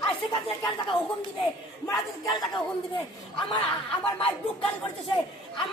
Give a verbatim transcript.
আর শেখ হাসিনা কেন তাকে হুকুম দিবে, মারাদিন কেন তাকে হুকুম দিবে? আমার আমার মায়ের বুক গান করতেছে।